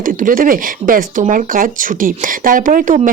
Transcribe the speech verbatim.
তুলে দেবে, ব্যাস তোমার কাজ ছুটি। তারপরে তো